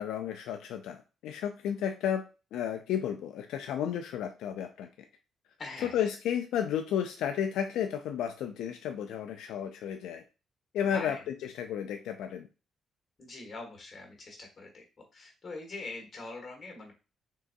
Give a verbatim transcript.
রঙের স্বচ্ছতা। এসব কিন্তু একটা আ কি বলবো? একটা সামঞ্জস্য রাখতে হবে আপনাকে। ছোট হ্যাঁ, স্কেচ বা দ্রুত স্টার্টে থাকলে তখন বাস্তব জিনিসটা বোঝা অনেক সহজ হয়ে যায়। এভাবে আপনি রাইট। চেষ্টা করে দেখতে পারেন। জি, অবশ্যই আমি চেষ্টা করে দেখব। তো এই যে জল রঙে মানে